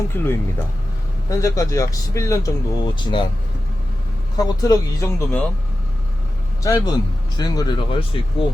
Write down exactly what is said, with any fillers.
킬로입니다. 현재까지 약 십일 년 정도 지난 카고 트럭이 이 정도면 짧은 주행거리라고 할 수 있고,